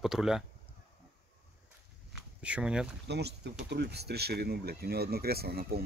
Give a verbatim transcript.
патруля. Почему нет? Потому что ты патруль посмотри ширину, блядь. У него одно кресло на полном.